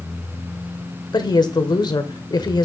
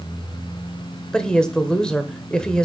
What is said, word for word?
But he is the loser if he is